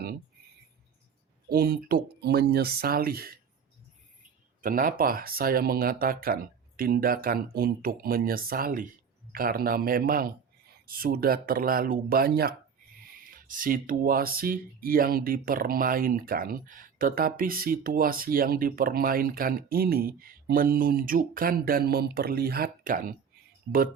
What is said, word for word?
untuk menyesali. Kenapa saya mengatakan tindakan untuk menyesali? Karena memang sudah terlalu banyak situasi yang dipermainkan, tetapi situasi yang dipermainkan ini menunjukkan dan memperlihatkan betapa